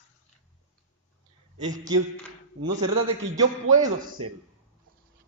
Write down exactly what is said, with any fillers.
Es que no se trata de que yo puedo hacerlo.